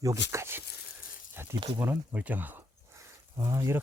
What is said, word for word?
여기까지. 자, 뒷부분은 멀쩡하고. 어, 이렇게